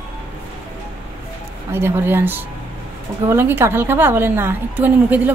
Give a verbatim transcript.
ওই দেখো রিয়াংশ, ওকে বললাম কি কাঁঠাল খাবা, বলে না, একটুখানি মুখে দিল